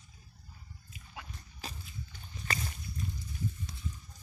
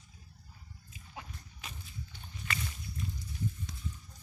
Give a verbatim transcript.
(no speech)